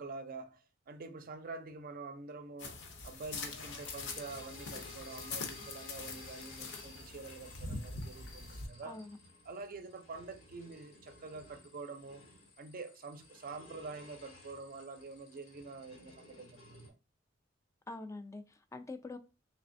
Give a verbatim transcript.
ఒక్కలాగా అంటే ఇప్పుడు సంక్రాంతికి మనం అందరము అబ్బాయిలు చూసుకుంటే పంచ అవన్నీ కట్టుకోవడం, అమ్మాయిలు చూస్తే లంగా ఓణి గాని, లేకపోతే చీరలు కట్టుకోవడం గాని జరుగుతూ ఉంటుంది కదా! అవును. అలాగే ఏదైనా పండగకి మీరు చక్కగా కట్టుకోవడము, అంటే సంస్క సాంప్రదాయంగా కట్టుకోవడం అలాగే ఏమన్నా జరిగిన ఏదైనా సంఘటన చెప్పగలరా? అవునండి. అంటే ఇప్పుడు